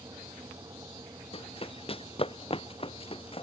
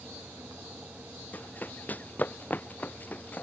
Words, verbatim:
(no speech)